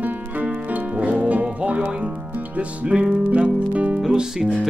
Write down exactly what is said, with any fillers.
Och har jag inte slutat, då sitter